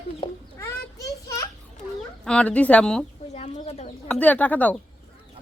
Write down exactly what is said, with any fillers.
আমার দিছে আম্মু। আব্দুল টাকা দাও।